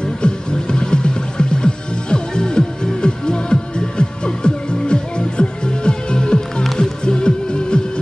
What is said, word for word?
(no speech)